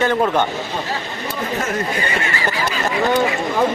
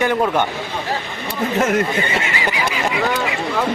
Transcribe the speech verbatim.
കൊടുക്കാം.